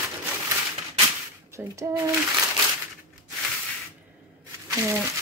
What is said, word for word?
upside down. And then